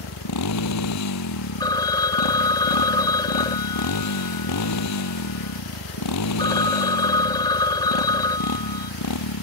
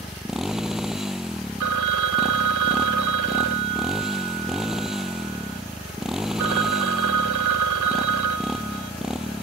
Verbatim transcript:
(no speech)